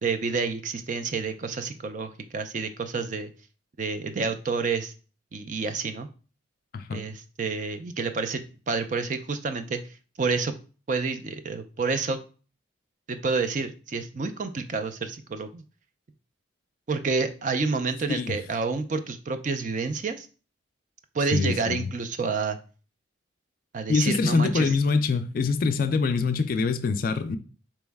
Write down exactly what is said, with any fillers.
de vida y existencia y de cosas psicológicas y de cosas de, de, de autores y, y así, ¿no? Ajá. Este, y que le parece padre por eso, y justamente por eso puede, eh, por eso te puedo decir, si es muy complicado ser psicólogo, porque hay un momento sí. en el que aún por tus propias vivencias puedes sí, llegar sí. incluso a, a decir, y es estresante no por el mismo hecho, es estresante por el mismo hecho que debes pensar